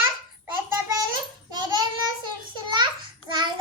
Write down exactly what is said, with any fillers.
Peterpelli, Nereno Silsila,